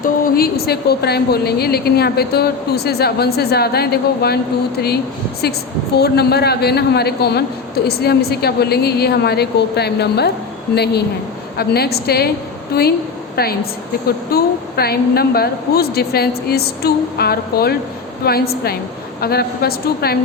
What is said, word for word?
तो ही उसे को प्राइम बोलेंगे। लेकिन यहाँ पे तो टू से वन से ज़्यादा है, देखो one two three six four number आ गए ना हमारे कॉमन, तो इसलिए हम इसे क्या बोलेंगे, ये हमारे को प्राइम नंबर नहीं है। अब नेक्स्ट है ट्विन प्राइम्स। देखो to prime number whose difference is to are called ट्वाइंस prime. अगर आपके पास टू प्राइम